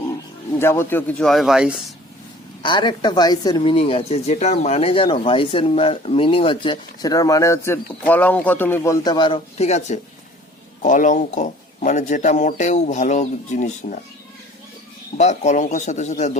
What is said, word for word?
যাবতীয় কিছু হয় ভাইস। আর একটা ভাইসের মিনিং আছে, যেটার মানে জানো, ভাইসের মিনিং হচ্ছে, সেটার মানে হচ্ছে কলঙ্ক তুমি বলতে পারো, ঠিক আছে। কলঙ্ক মানে যেটা মোটেও ভালো জিনিস না, বা কলঙ্কর সাথে সাথে